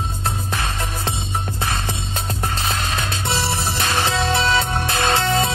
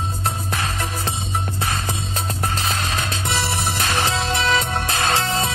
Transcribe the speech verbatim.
(no speech)